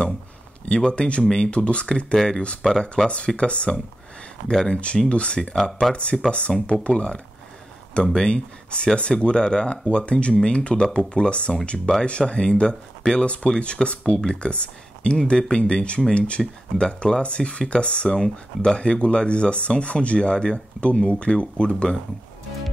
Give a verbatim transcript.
e o atendimento dos critérios para a classificação, garantindo-se a participação popular. Também se assegurará o atendimento da população de baixa renda pelas políticas públicas, independentemente da classificação da regularização fundiária do núcleo urbano.